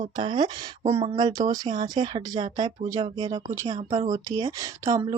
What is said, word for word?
होता है वो मंगल दोष यहाँ से हट जाता है। पूजा वगैरह कुछ यहाँ पर होती है तो हम लोग